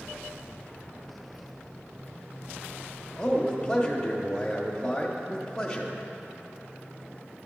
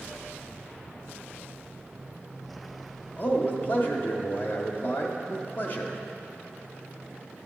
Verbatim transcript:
Oh, with pleasure, dear boy, I replied, with pleasure.